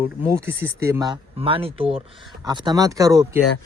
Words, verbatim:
multisistema, monitor, avtomat korobka,